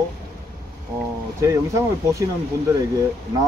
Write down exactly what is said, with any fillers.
어, 제 영상을 보시는 분들에게 나